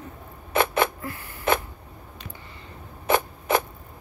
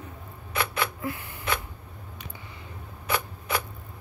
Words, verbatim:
(no speech)